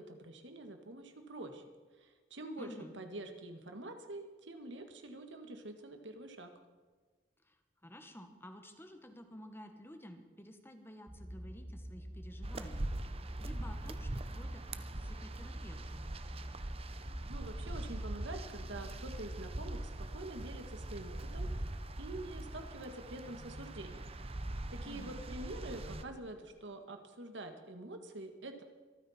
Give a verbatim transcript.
обращения за помощью проще. Чем больше mm-hmm. поддержки и информации, тем легче людям решиться на первый шаг. Хорошо. А вот что же тогда помогает людям перестать бояться говорить о своих переживаниях, либо о том, что ходят к психотерапевту? Ну, вообще очень помогает, когда кто-то из знакомых спокойно делится своим опытом и не сталкивается при этом с осуждением. Такие вот примеры показывают, что обсуждать эмоции – это